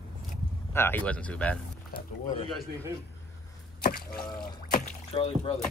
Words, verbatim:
Ah, he wasn't too bad. What do you guys name him? Uh, Charlie Brother.